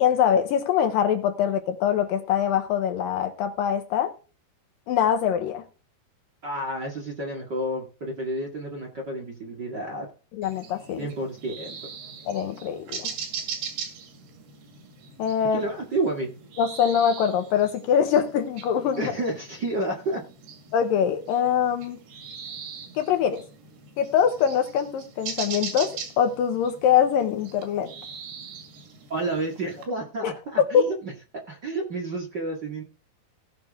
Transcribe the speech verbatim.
quién sabe, si es como en Harry Potter de que todo lo que está debajo de la capa está, nada se vería, Ah, eso sí estaría mejor. Preferiría tener una capa de invisibilidad. la neta sí, cien por ciento. era increíble. ¿Y qué Eh, le va a ti o a mí? no sé, no me acuerdo, pero si quieres yo tengo una. Sí, va. Ok, em, ¿qué prefieres? ¿Que todos conozcan tus pensamientos o tus búsquedas en internet? Hola, bestia. Mis búsquedas en